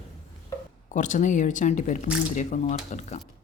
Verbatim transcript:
കുറച്ച് നെയ്യ് ഒഴിച്ച് അണ്ടിപ്പരിപ്പും മുന്തിരിയൊക്കെ ഒന്ന് വറുത്തെടുക്കാം.